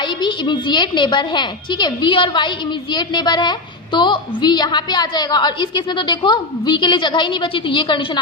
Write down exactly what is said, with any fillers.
Y भी immediate neighbour है, ठीक है, वी और वाई इमीडिएट नेबर है तो वी यहाँ पे आ जाएगा। और इस केस में तो देखो वी के लिए जगह ही नहीं बची, तो ये कंडीशन